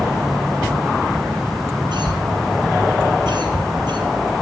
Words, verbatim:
(no speech)